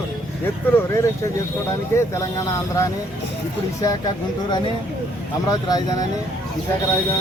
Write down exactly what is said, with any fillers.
వ్యక్తులు real estate చేసుకోవడానికి తెలంగాణ, ఆంధ్ర అని, ఇప్పుడు విశాఖ, గుంటూరు అని, అమరావతి రాజధాని అని, విశాఖ రాజధాని